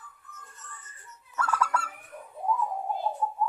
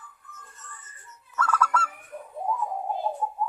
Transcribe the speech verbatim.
(no speech)